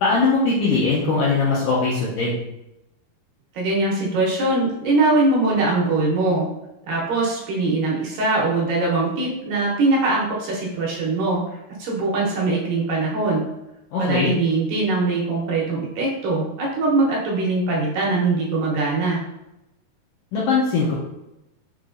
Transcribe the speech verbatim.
Paano mo pipiliin kung alin ang mas okey sundin? Sa ganyang sitwasyon, linawin mo muna ang goal mo. Tapos, piliin ang isa o dalawang tip na pinakaangkop sa sitwasyon mo at subukan sa maikling panahon. Okay. Panatilihin din ang may konkretong epekto at huwag mag-atubiling palitan ang hindi gumagana. Napansin ko